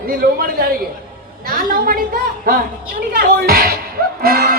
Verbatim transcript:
ನೀ ಲವ್ ಮಾಡಿದ ಯಾರಿಗೆ? ನಾನ್ ಲವ್ ಮಾಡಿದ್ದ ಇವನಿಗೆ.